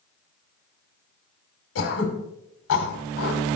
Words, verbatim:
(no speech)